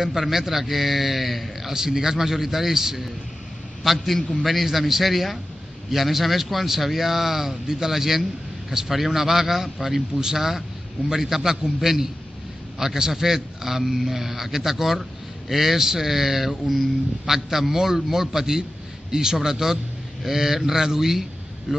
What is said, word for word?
permetre que els sindicats majoritaris pactin convenis de misèria i, a més a més, quan s'havia dit a la gent que es faria una vaga per impulsar un veritable conveni. El que s'ha fet amb aquest acord és un pacte molt, molt petit i, sobretot, reduir